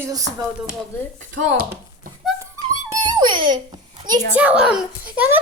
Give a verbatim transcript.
Zasypał do wody. Kto? No to były. Nie ja. chciałam. Ja